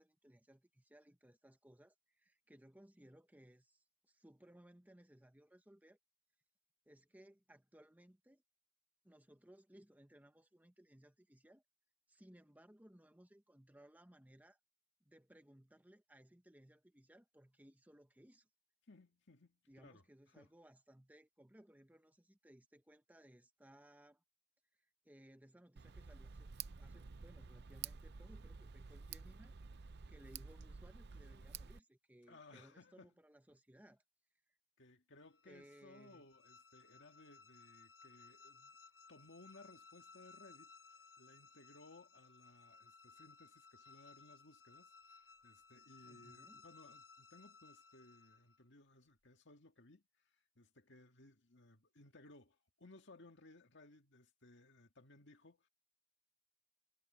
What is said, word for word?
de la inteligencia artificial y todas estas cosas, que yo considero que es supremamente necesario resolver, es que actualmente nosotros, listo, entrenamos una inteligencia artificial, sin embargo, no hemos encontrado la manera de preguntarle a esa inteligencia artificial por qué hizo lo que hizo. Digamos que Claro. eso es algo bastante complejo. Por ejemplo, no sé si te diste cuenta de esta, eh, de esta noticia que salió hace, hace, bueno, relativamente poco, creo que fue con Gemini, que le dijo a un usuario que debería morirse, que, que era un Ah, estorbo para la sociedad. que creo que eso Eh, este, era de, de que eh, tomó una respuesta de Reddit, la integró a la este, síntesis que suele dar en las búsquedas. Este, y ujú, bueno, tengo pues, este, entendido eso, que eso es lo que vi, este, que di- eh, integró un usuario en Re- Reddit, este, eh, también dijo